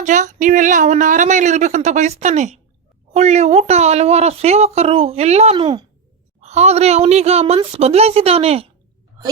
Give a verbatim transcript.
ರಾಜ, ನೀವೆಲ್ಲ ಅವನ ಅರಮನೆಯಲ್ಲಿ ಇರಬೇಕಂತ ಬಯಸ್ತಾನೆ. ಒಳ್ಳೆ ಊಟ, ಹಲವಾರು ಸೇವಕರು ಎಲ್ಲಾನು. ಆದರೆ ಅವನೀಗ ಮನ್ಸು ಬದಲಾಯಿಸಿದ್ದಾನೆ.